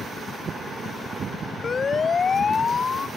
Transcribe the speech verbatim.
(no speech)